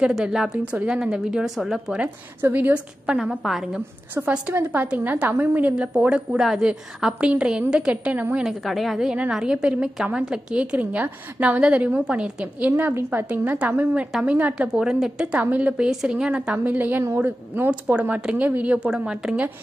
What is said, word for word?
பிடிக்கிறது இல்லை அப்படின்னு சொல்லி தான் நான் இந்த வீடியோவில் சொல்ல போகிறேன். ஸோ வீடியோ ஸ்கிப் பண்ணாமல் பாருங்கள். ஸோ ஃபஸ்ட்டு வந்து பார்த்தீங்கன்னா தமிழ் மீடியமில் போடக்கூடாது அப்படின்ற எந்த கெட்ட எண்ணமும் எனக்கு கிடையாது. ஏன்னா நிறைய பேருமே கமெண்ட்டில் கேட்குறீங்க, நான் வந்து அதை ரிமூவ் பண்ணியிருக்கேன். என்ன அப்படின்னு பார்த்தீங்கன்னா தமிழ் தமிழ்நாட்டில் பிறந்துட்டு தமிழில் பேசுகிறீங்க, ஆனால் தமிழ்லையே நோடு நோட்ஸ் போட மாட்டீங்க, வீடியோ போட மாட்டீங்க,